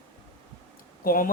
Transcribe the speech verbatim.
common